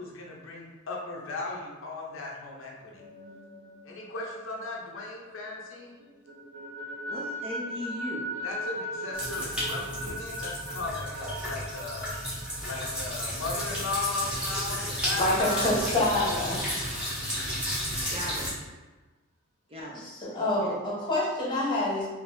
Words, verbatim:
is going to bring upper value on that home equity. Any questions on that, Dwayne, Fancy? What's A D U? That's an accessory dwelling unit. That's called like a, like a, like a mother-in-law house. Like a facade. Gas. Gas. Oh, a question I had is,